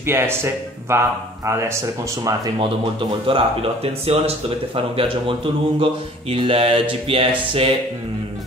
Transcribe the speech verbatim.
P S va ad essere consumata in modo molto molto rapido. Attenzione, se dovete fare un viaggio molto lungo, il G P S mh,